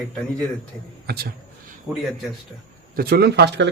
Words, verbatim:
একটা নিজেদের থেকে। আচ্ছা কুরিয়ার চার্জটা তো চলুন ফার্স্ট কালেকশন